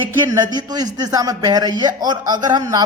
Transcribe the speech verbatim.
देखिए नदी तो इस दिशा में बह रही है और अगर हम